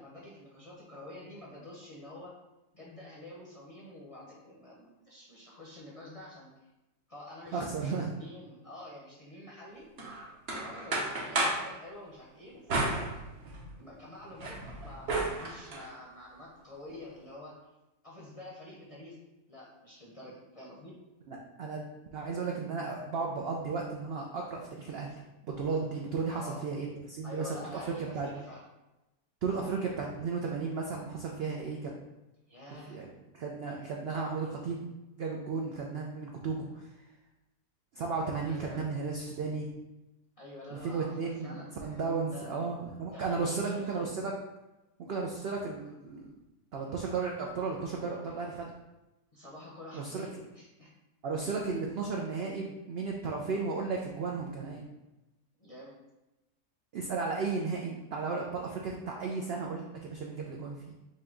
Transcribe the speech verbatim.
لما باجي في النقاشات الكرويه دي ما بدوسش اللي هو جد اهلاوي صميم وعايز مش مش هخش النقاش ده عشان اه انا مش تنين اه يعني مش تنين محلي حلو ومش عارف ايه كمعلومات مش معلومات قويه اللي هو حافظ بقى فريق بتاريخ، لا مش للدرجه، فاهم قصدي؟ لا انا انا عايز اقول لك ان انا بقعد بقضي وقت ان انا اقرا في تاريخ الاهلي، البطولات دي البطوله دي حصل فيها ايه؟ أيوة مثلا بطوله افريقيا بتاعت بطوله افريقيا بتاعت اتنين وتمانين مثلا حصل فيها ايه؟ كان خدنا خدناها محمود الخطيب جاب الجول، خدناها من كوتوكو. سبعة وتمانين خدناها من الهلال السوداني. ايوه ألفين واتنين سان داونز. اه ممكن انا ارص لك ممكن ارص لك ممكن ارص لك تلتاشر دوري الابطال ولا اتناشر دوري الابطال الاهلي خدهم. صباح الكوره ارص لك ارص لك ال اتناشر نهائي من الطرفين واقول لك اجوانهم كان ايه. جامد. اسال على اي نهائي بتاع دوري ابطال افريقيا بتاع اي سنه اقول لك يا باشا مين جاب الاجوان فيه.